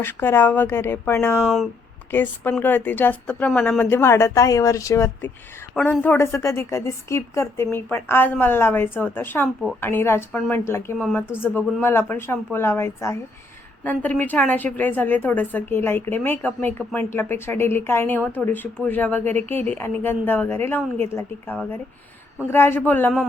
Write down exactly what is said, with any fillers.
Wash करा वगैरे, पण केस पण गळती जास्त प्रमाणामध्ये वाढत आहे वरचेवरती, म्हणून थोडंसं कधी कधी स्किप करते मी. पण आज मला लावायचं होतं शॅम्पू आणि राज पण म्हटलं की मम्मा तुझं बघून मला पण शॅम्पू लावायचा आहे. नंतर मी छान अशी फ्रेश झाली, थोडंसं केला इकडे मेकअप. मेकअप म्हटल्यापेक्षा डेली काय नाही हो, थोडीशी पूजा वगैरे केली आणि गंध वगैरे लावून घेतला, टिक्का वगैरे. मग राज बोलला मम्मा